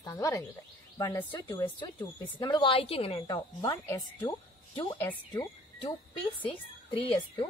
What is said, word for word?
അവസ്ഥ എന്ന് പറയുന്നത്. One S to to S to to P six നമ്മൾ വായിക്കും ഇങ്ങനെ കേട്ടോ. One S to to S to to P six three S to